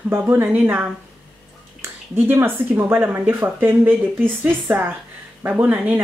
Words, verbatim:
Babona nena Didier Masuki mobala mandefa pembe depuis Suisse. Babona nena